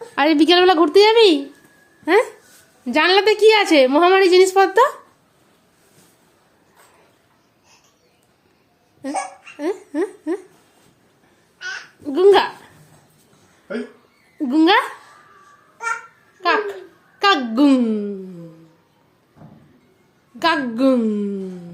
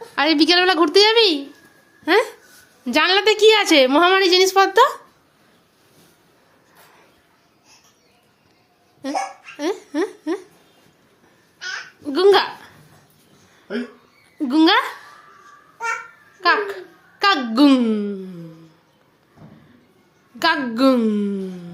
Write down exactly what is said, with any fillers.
আর এই বিকেলবেলা ঘুরতে যাবি? হ্যাঁ, জানলাতে কি আছে? মহামারী জিনিসপত্র? গুঙ্গা গুঙ্গা কাক কাক গুং কাক গুং।